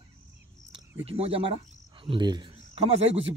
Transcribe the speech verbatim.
Wiki moja mara mbili. Kama sasa hivi